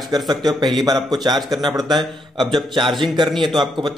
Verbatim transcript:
कर सकते हो। पहली बार आपको चार्ज करना पड़ता है। अब जब चार्जिंग करनी है तो आपको पता